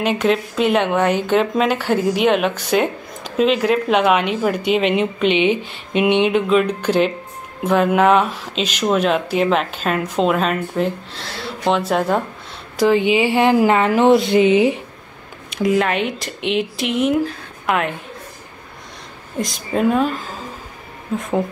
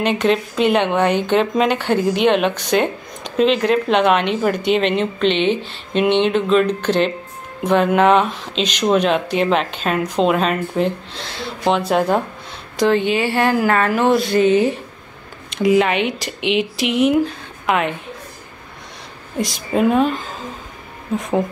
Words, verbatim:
मैंने ग्रिप भी लगवाई। ग्रिप मैंने ख़रीदी अलग से क्योंकि ग्रिप लगानी पड़ती है। When you play you need good grip, वरना इशू हो जाती है बैक हैंड फोर हैंड पे बहुत ज़्यादा। तो ये है नैनो रे लाइट एटीन आई। इस पे ना